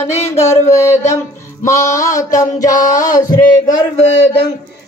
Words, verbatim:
गर्वदम मातम जा श्री गर्वदम